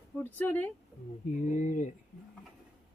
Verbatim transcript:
പൊടിച്ചോനെ